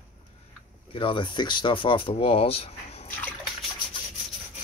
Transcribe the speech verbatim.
Get all the thick stuff off the walls.